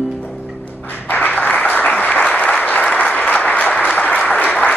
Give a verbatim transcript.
(no speech)